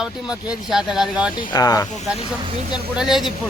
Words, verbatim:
కాబట్టి మాకు ఏది శాత కాదు కాబట్టి కనీసం పింఛన్ కూడా లేదు ఇప్పుడు.